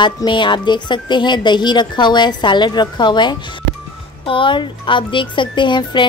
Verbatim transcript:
साथ में आप देख सकते हैं दही रखा हुआ है, सैलड रखा हुआ है और आप देख सकते हैं फ्रेंड्स